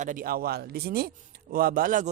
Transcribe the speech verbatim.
ada di awal. Di sini wa balagu